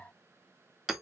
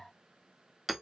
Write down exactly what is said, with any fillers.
(no speech)